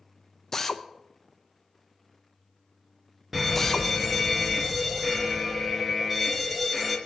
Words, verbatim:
(no speech)